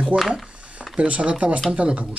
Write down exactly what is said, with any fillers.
juega, pero se adapta bastante a lo que busca.